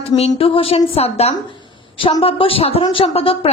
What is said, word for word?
মিন্টু হোসেন সাদ্দাম, সম্ভাব্য সাধারণ সম্পাদক